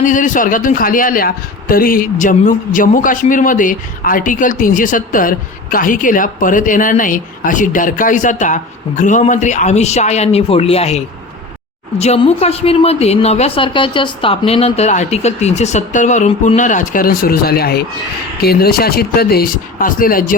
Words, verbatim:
जरी स्वर्गातून खाली आल्या तरीही जम्मू जम्मू काश्मीरमध्ये आर्टिकल तीनशे सत्तर काही केल्या परत येणार नाही अशी डरकाळीच आता गृहमंत्री अमित शाह यांनी फोडली आहे। जम्मू काश्मीरमध्ये नव्या सरकारच्या स्थापनेनंतर आर्टिकल तीनशे सत्तर वरून पुन्हा राजकारण सुरू झाले आहे। केंद्रशासित प्रदेश असलेल्या